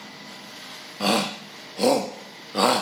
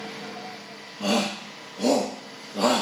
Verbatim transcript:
(no speech)